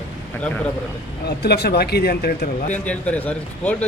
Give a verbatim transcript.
ಹತ್ತು ಲಕ್ಷ ಬಾಕಿ ಇದೆ ಅಂತ ಹೇಳ್ತಾರಲ್ಲ ಅಂತ ಹೇಳ್ತಾರೆ ಸರ್. ಕೋರ್ಟ್